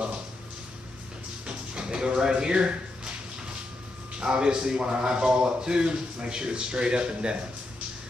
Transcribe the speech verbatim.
They go right here. Obviously you want to eyeball it too, make sure it's straight up and down.